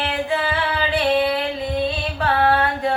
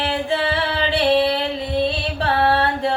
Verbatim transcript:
જડેલી બાંધ